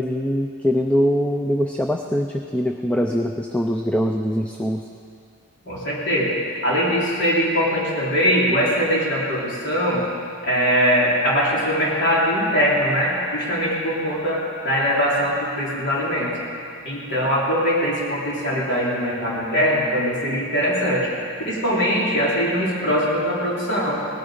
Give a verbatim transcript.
querendo negociar bastante aqui, né, com o Brasil na questão dos grãos e dos insumos. Com certeza. Além disso, seria importante também o excedente da produção é, abastecer o mercado interno, né? Justamente por conta da elevação do preço dos alimentos. Então, aproveitar essa potencialidade do mercado interno também seria interessante, principalmente as regiões próximas da produção.